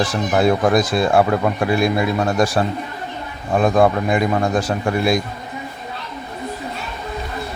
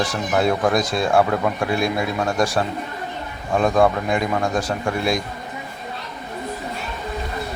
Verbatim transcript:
દર્શન ભાઈઓ કરે છે, આપણે પણ કરી લઈએ મેડીમાના દર્શન. હાલો તો આપણે મેડીમાના દર્શન કરી લઈએ.